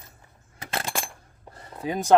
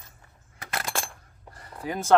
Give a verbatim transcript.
The inside